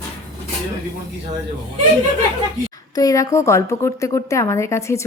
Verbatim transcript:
তো এই দেখো গল্প করতে করতে আমাদের কাছে